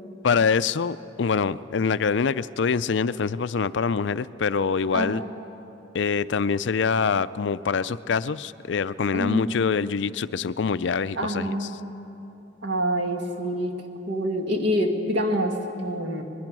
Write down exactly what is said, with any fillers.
Para eso, bueno, en la academia en la que estoy enseñan defensa personal para mujeres, pero igual Ajá. eh, también sería como para esos casos, eh, recomiendan Ujú. mucho el jiu-jitsu, que son como llaves y cosas y eso. Ah, ay, sí, qué cool. Y, y digamos, em,